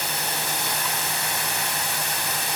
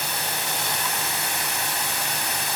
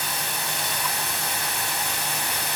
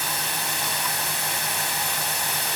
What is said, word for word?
(no speech)